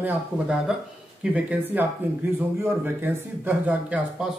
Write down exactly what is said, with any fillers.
मैंने आपको बताया था कि वैकेंसी आपकी इंक्रीज होंगी और वैकेंसी दस हजार के आसपास